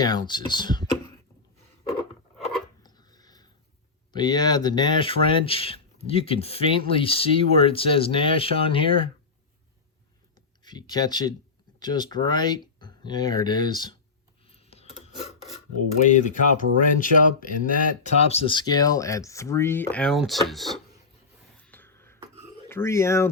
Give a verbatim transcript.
ounces. But yeah, the Nash wrench, you can faintly see where it says Nash on here. If you catch it just right, there it is. We'll weigh the copper wrench up, and that tops the scale at three ounces. Three ounces.